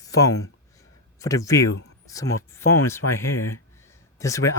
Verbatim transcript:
phone for the view. Some more phones right here. This is where